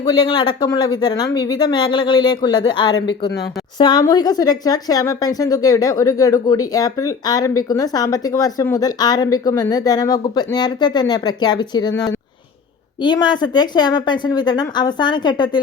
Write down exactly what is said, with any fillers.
ആനുകൂല്യങ്ങളടക്കമുള്ള വിതരണം വിവിധ മേഖലകളിലേക്കുള്ളത് ആരംഭിക്കുന്നു. സാമൂഹിക സുരക്ഷാ ക്ഷേമ പെൻഷൻ തുകയുടെ ഒരു ഗഡു കൂടി ഏപ്രിൽ ആരംഭിക്കുന്ന സാമ്പത്തിക വർഷം മുതൽ ആരംഭിക്കുമെന്ന് ധനവകുപ്പ് നേരത്തെ തന്നെ പ്രഖ്യാപിച്ചിരുന്നു. ഈ മാസത്തെ ക്ഷേമ പെൻഷൻ വിതരണം അവസാന ഘട്ടത്തിൽ